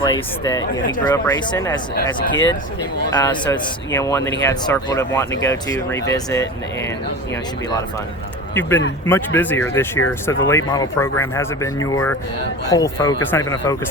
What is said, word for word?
place that, you know, he grew up racing as as a kid, uh, so it's, you know, one that he had circled of wanting to go to and revisit, and, and you know, it should be a lot of fun. You've been much busier this year, so the late model program hasn't been your whole focus, not even a focus